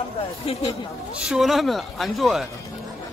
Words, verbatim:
시원하면 안 좋아요.